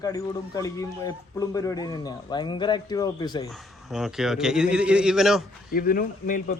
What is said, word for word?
കടികൂടും കളിക്കും എപ്പോഴും പരിപാടി തന്നെയാ. ഭയങ്കര ആക്റ്റീവ് ഓഫീസായി. ഇവനോ ഇവനും മേൽപ്പത്ത്